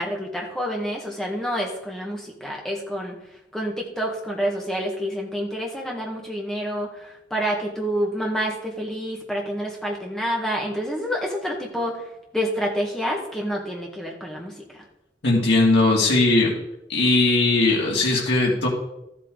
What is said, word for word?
a reclutar jóvenes, o sea, no es con la música, es con, con TikToks, con redes sociales que dicen, ¿te interesa ganar mucho dinero para que tu mamá esté feliz, para que no les falte nada? Entonces es, es otro tipo de estrategias que no tiene que ver con la música. Entiendo, sí. Y sí, es que to-